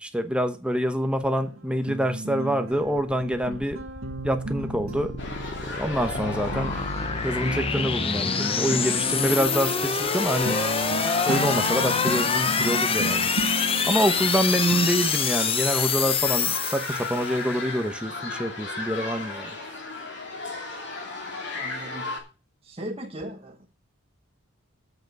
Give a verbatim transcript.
İşte biraz böyle yazılıma falan meyilli dersler vardı. Oradan gelen bir yatkınlık oldu. Ondan sonra zaten yazılım sektörüne buldum yani. Oyun geliştirme biraz daha spesifik ama hani oyun olmasa da başka bir yazılım türü olur yani. Ama okuldan memnun değildim yani. Genel hocalar falan saçma sapan hoca egolarıyla uğraşıyorsun, bir şey yapıyorsun, bir yere varmıyor yani. Şey peki,